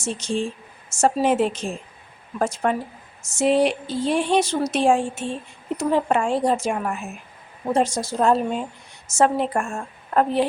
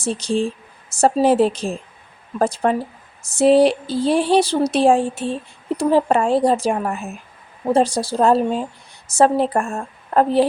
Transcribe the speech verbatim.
सीखी, सपने देखे। बचपन से ये ही सुनती आई थी कि तुम्हें पराए घर जाना है। उधर ससुराल में सब ने कहा अब यही